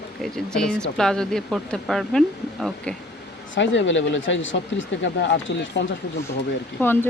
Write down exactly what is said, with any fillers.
এই যে jeans palazzo দিয়ে পরতে পারবেন। ওকে, সাইজ अवेलेबल है, সাইজ ছত্রিশ থেকে আটচল্লিশ পঞ্চাশ পর্যন্ত হবে আর কি।